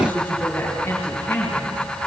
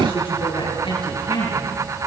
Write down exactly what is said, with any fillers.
This is where the empty frame